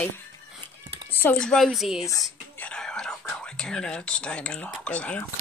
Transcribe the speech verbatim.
So is Rosie is. You know, I don't really care. You know what I mean, don't you?